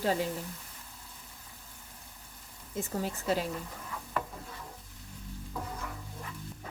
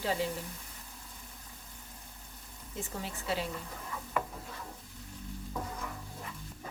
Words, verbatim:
डालेंगे, इसको मिक्स करेंगे।